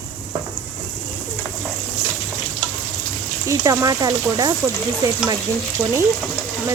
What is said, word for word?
ఈ టమాటాలు కూడా కొద్దిసేపు మగ్గించుకొని